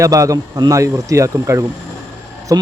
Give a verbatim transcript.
ഭാഗം നന്നായി വൃത്തിയാക്കും കഴുകും.